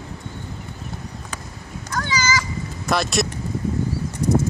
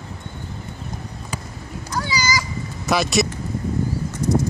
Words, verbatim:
Takip